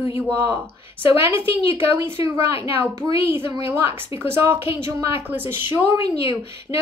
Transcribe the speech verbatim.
who you are. So anything you're going through right now, breathe and relax, because Archangel Michael is assuring you, no